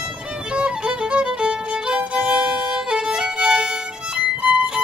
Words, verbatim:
(no speech)